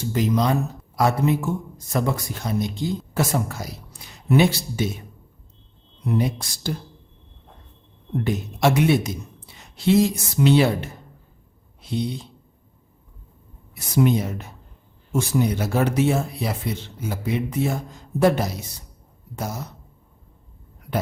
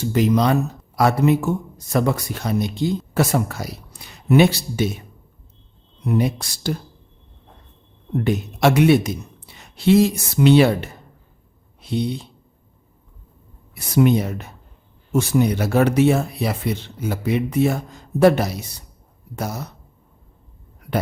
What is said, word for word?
बेईमान आदमी को सबक सिखाने की कसम खाई। नेक्स्ट डे, नेक्स्ट डे अगले दिन, ही स्मियर्ड, ही स्मियर्ड उसने रगड़ दिया या फिर लपेट दिया, द डाइस, द